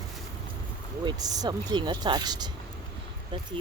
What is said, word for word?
with something attached that he